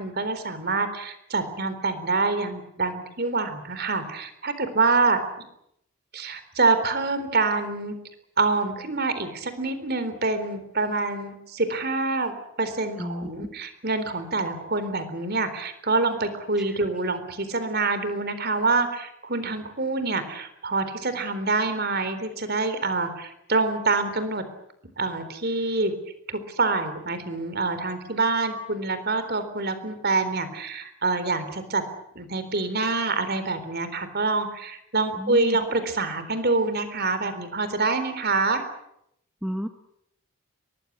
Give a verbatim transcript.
คุณก็จะสามารถจัดงานแต่งได้อย่างดังที่หวังอะค่ะ ถ้าเกิดว่า จะเพิ่มการ เอ่อ ขึ้นมาอีกสักนิดหนึ่งเป็นประมาณ สิบห้าเปอร์เซ็นต์ ของ เงินของแต่ละคนแบบนี้เนี่ย ก็ลองไปคุยดู ลองพิจารณาดูนะคะว่า คุณทั้งคู่เนี่ยพอที่จะทำได้ไหม? ที่จะได้ อ่า ตรงตามกำหนด เอ่อ ที่ทุกฝ่าย หมายถึง เอ่อ ทางที่บ้านคุณ แล้วก็ตัวคุณและคุณแฟนเนี่ย เอ่อ อยากจะจัดในปีหน้า อะไรแบบเนี้ยค่ะ ก็ลอง ลองคุย ลองปรึกษากันดูนะคะ แบบนี้พอจะได้ไหมคะ? อืม